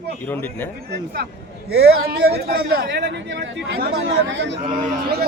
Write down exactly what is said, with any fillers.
ఈ రెండింటినే